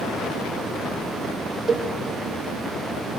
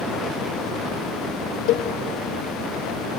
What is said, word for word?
(no speech)